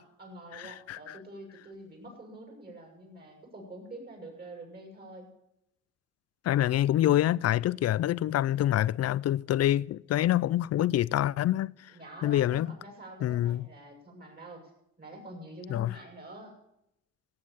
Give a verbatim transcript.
Ông ngồi lắm, trời, tôi tôi tôi tôi bị mất phương hướng rất nhiều lần, nhưng mà cuối cùng cũng kiếm ra được ờ, đường đi thôi. Ai mà nghe cũng vui á, tại trước giờ mấy cái trung tâm thương mại Việt Nam tôi tôi đi tôi thấy nó cũng không có gì to lắm á, Nhỏ nên bây giờ thôi, nó. không ra sao Ừ, đâu, này là không bằng đâu, mà nó còn nhiều trung tâm rồi. thương mại nữa.